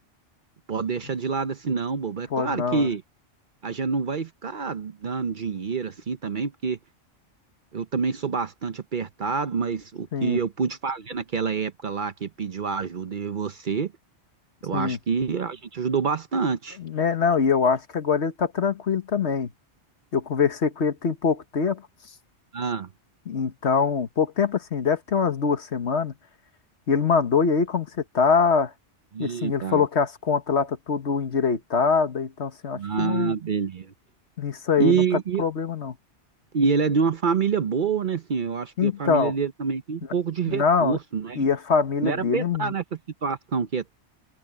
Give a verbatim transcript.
Pode deixar de lado assim não, bobo. É Pode claro não. que a gente não vai ficar dando dinheiro assim também, porque eu também sou bastante apertado, mas o que Sim, eu pude fazer naquela época lá que pediu ajuda e você, eu sim. acho que a gente ajudou bastante. Né, não, e eu acho que agora ele tá tranquilo também. Eu conversei com ele tem pouco tempo, Ah, então, pouco tempo assim, deve ter umas duas semanas. E ele mandou, e aí, como você tá? E assim, ele falou eita. que as contas lá tá tudo endireitada, então assim, eu acho que Ah, não, beleza. nisso aí não tá com E, problema não. E ele é de uma família boa, né? Assim, eu acho que a família Então, dele também tem um pouco de não, recurso, né? e a Não família era dele, pensar nessa situação que é